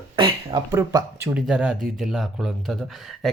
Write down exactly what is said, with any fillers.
ಅಪರೂಪ ಚೂಡಿದಾರ ಅದು ಇದೆಲ್ಲ ಹಾಕೊಳ್ಳೋವಂಥದ್ದು.